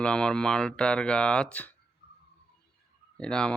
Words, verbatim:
আমার মালটার গাছ, এটা আমার